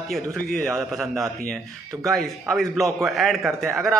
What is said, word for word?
है, दूसरी चीज़ें ज़्यादा पसंद आती हैं। तो गाइस अब इस ब्लॉग को ऐड करते हैं। अगर